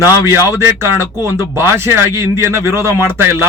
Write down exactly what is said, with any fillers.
ನಾವು ಯಾವುದೇ ಕಾರಣಕ್ಕೂ ಒಂದು ಭಾಷೆಯಾಗಿ ಹಿಂದಿಯನ್ನ ವಿರೋಧ ಮಾಡ್ತಾ ಇಲ್ಲ.